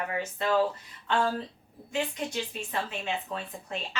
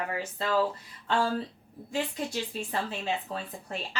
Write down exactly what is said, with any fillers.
So um, this could just be something that's going to play